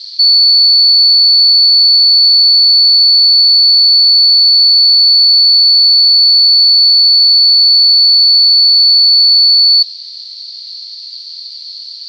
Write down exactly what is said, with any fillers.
(no speech)